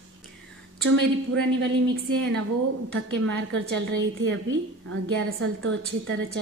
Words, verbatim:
जो मेरी पुरानी वाली मिक्सी है ना वो थक्के मार कर चल रही थी। अभी ग्यारह साल तो अच्छी तरह चल